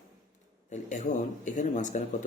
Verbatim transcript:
তাহলে এখন এখানে মাঝখানে কত